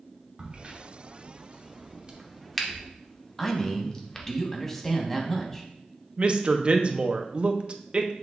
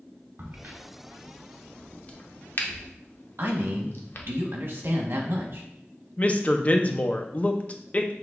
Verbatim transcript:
I mean, do you understand that much? Mister Dinsmore looked